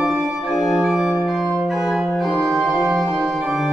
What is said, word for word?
(no speech)